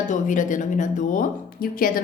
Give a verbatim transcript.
do vira denominador, e o que é